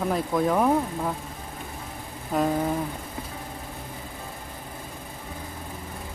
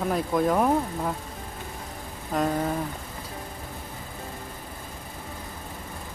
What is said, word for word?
하나 있고요. 아마 어,